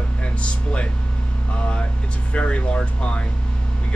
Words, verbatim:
and split. Uh, it's a very large pine.